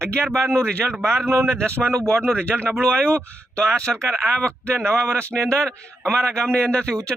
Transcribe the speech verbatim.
અગિયાર બારનું રિઝલ્ટ બારનું ને દસમાનું બોર્ડનું રિઝલ્ટ નબળું આવ્યું તો આ સરકાર આ વખતે નવા વર્ષની અંદર અમારા ગામની અંદરથી ઉચ્ચ